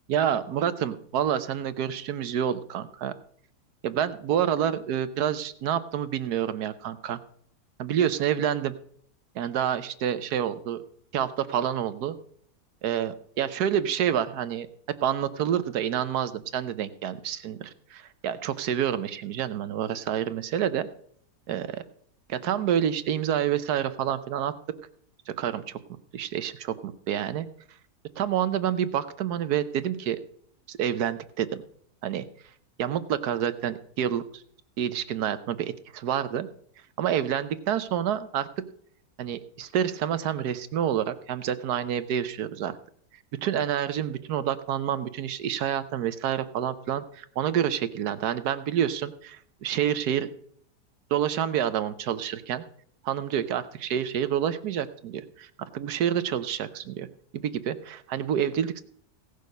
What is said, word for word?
Ya Murat'ım valla seninle görüştüğümüz iyi oldu kanka. Ya ben bu aralar e, biraz ne yaptığımı bilmiyorum ya kanka. Ha, biliyorsun evlendim. Yani daha işte şey oldu. iki hafta falan oldu. E, ya şöyle bir şey var. Hani hep anlatılırdı da inanmazdım. Sen de denk gelmişsindir. Ya çok seviyorum eşimi canım. Hani orası ayrı mesele de. E, ya tam böyle işte imzayı vesaire falan filan attık. İşte karım çok mutlu. İşte eşim çok mutlu yani. E, Tam o anda ben bir baktım hani ve dedim ki biz evlendik dedim. Hani ya mutlaka zaten iki yıllık bir ilişkinin hayatıma bir etkisi vardı. Ama evlendikten sonra artık hani ister istemez hem resmi olarak hem zaten aynı evde yaşıyoruz artık. Bütün enerjim, bütün odaklanmam, bütün işte iş hayatım vesaire falan filan ona göre şekillendi. Hani ben biliyorsun şehir şehir dolaşan bir adamım çalışırken. Hanım diyor ki artık şehir şehir dolaşmayacaksın diyor. Artık bu şehirde çalışacaksın diyor. Gibi gibi. Hani bu evlilik